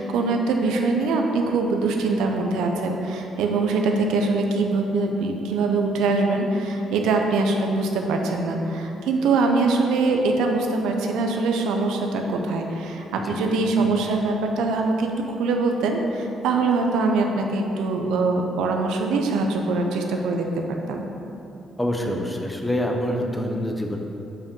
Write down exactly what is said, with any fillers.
কোনো একটা বিষয় নিয়ে আপনি খুব দুশ্চিন্তার মধ্যে আছেন এবং সেটা থেকে আসলে কিভাবে কিভাবে উঠে আসবেন এটা আপনি আসলে বুঝতে পারছেন না। কিন্তু আমি আসলে এটা বুঝতে পারছি না আসলে সমস্যাটা কোথায়? আপনি যদি এই সমস্যার ব্যাপারটা আমাকে একটু খুলে বলতেন, তাহলে হয়তো আমি আপনাকে একটু অ পরামর্শ দিয়ে সাহায্য করার চেষ্টা করে দেখতে পারতাম। অবশ্যই, অবশ্যই। আসলে আমার দৈনন্দিন জীবন